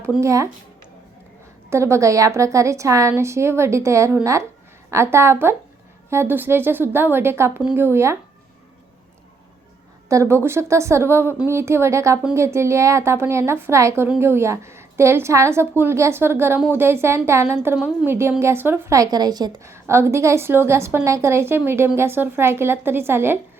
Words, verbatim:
कापून घ्या। तर बघा या प्रकारे छान अशी वडी तयार होणार। आता आपण ह्या दुसऱ्याचे सुद्धा वडे कापून घेऊया। तर बघू शकता सर्व मी इथे वड्या कापून घेतलेली आहे। आता आपण यांना फ्राय करून घेऊया। तेल छान असं फुल गॅसवर गरम होऊ द्यायचं आहे आणि त्यानंतर मग मीडियम गॅसवर फ्राय करायचे आहेत। अगदी काही स्लो गॅस पण नाही करायचे, मीडियम गॅसवर फ्राय केलात तरी चालेल।